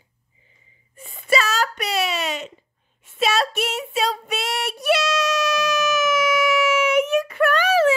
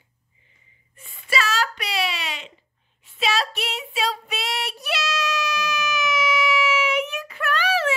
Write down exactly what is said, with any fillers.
Stop it! Stop getting so big! Yay! You're crawling!